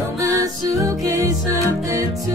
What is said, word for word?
My suitcase up there too.